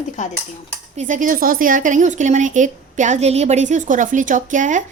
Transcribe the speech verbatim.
दिखा देती हूँ। पिज़्ज़ा की जो सॉस तैयार करेंगे उसके लिए मैंने एक प्याज ले ली है बड़ी सी, उसको रफली चॉप किया है।